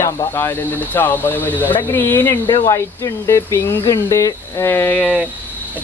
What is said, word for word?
തായ്ലൻഡിന്റെ ചാമ്പ. ഇവിടെ ഗ്രീൻ ഉണ്ട്, വൈറ്റ് ഉണ്ട്, പിങ്ക് ഉണ്ട്,